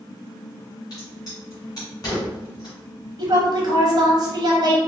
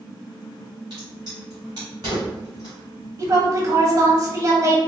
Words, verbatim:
It probably corresponds to, yeah, like